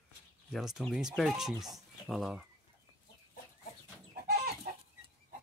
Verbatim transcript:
E elas estão bem espertinhas. Olha lá, ó.